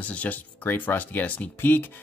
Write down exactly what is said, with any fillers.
This is just great for us to get a sneak peek.